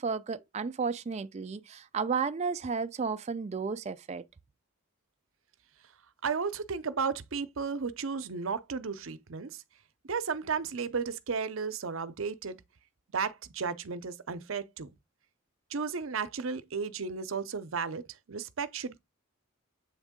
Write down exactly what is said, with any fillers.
unforg- unfortunately, awareness helps often those effect. I also think about people who choose not to do treatments. They are sometimes labeled as careless or outdated. That judgment is unfair too. Choosing natural aging is also valid. Respect should